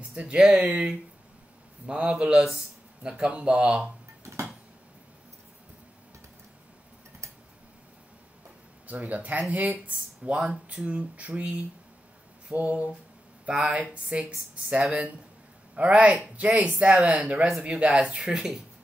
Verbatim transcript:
Mister J, Marvelous Nakamba. So we got ten hits. One, two, three, four, five, six, seven. Alright, J seven. The rest of you guys, three.